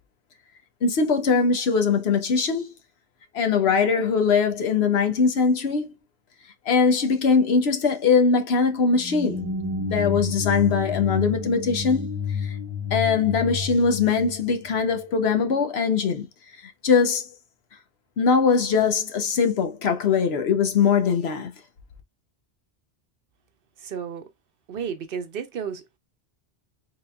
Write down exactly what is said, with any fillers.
In simple terms, she was a mathematician and a writer who lived in the nineteenth century, and she became interested in mechanical machine that was designed by another mathematician, and that machine was meant to be kind of programmable engine, just not was just a simple calculator, it was more than that. So, wait, because this goes